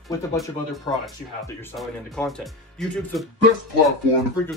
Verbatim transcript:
with a bunch of other products you have that you're selling into content. YouTube's the best platform to figure